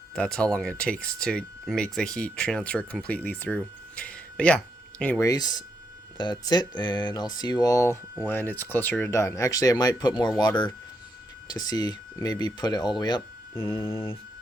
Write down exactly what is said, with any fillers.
That's how long it takes to make the heat transfer completely through. But yeah, anyways, that's it, and I'll see you all when it's closer to done. Actually, I might put more water to see, maybe put it all the way up. Mm.